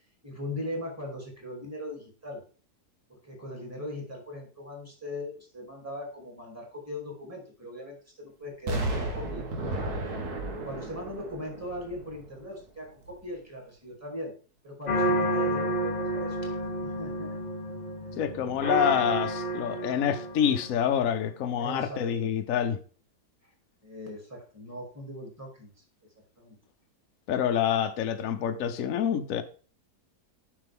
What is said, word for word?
Y fue un dilema cuando se creó el dinero digital, porque con el dinero digital, por ejemplo, cuando usted, usted mandaba como mandar copia de un documento, pero obviamente usted no puede quedar con copia. Cuando usted manda un documento a alguien por internet, usted queda con copia y el que la recibió también. Pero cuando usted manda dinero, no puede hacer eso. Sí, es como las, los N F Ts de ahora, que es como Exacto. arte digital. Exacto, no fungible tokens, exactamente. Pero la teletransportación es un tema.